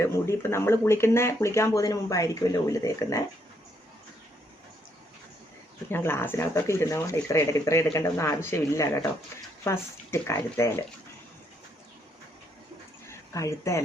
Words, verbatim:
മുടി ഇപ്പം നമ്മൾ കുളിക്കുന്ന കുളിക്കാൻ പോകുന്നതിന് മുമ്പായിരിക്കുമല്ലോ ഓയിൽ തേക്കുന്നത്. ഞാൻ ഗ്ലാസ്സിനകത്തൊക്കെ ഇരുന്നതുകൊണ്ട് ഇത്ര എടുക്ക ഇത്ര എടുക്കേണ്ട ഒന്നും ആവശ്യമില്ല കേട്ടോ. ഫസ്റ്റ് കഴുത്തേൽ കഴുത്തേൽ